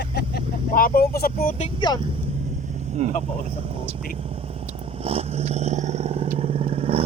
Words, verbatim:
Papaw pa sa putik yan. Hmm. Papaw sa putik.